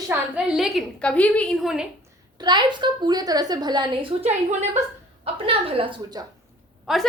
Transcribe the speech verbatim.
शांत रहे। लेकिन कभी भी इन्होंने ट्राइब्स का पूरी तरह से भला नहीं सोचा, इन्होंने बस अपना भला सोचा। और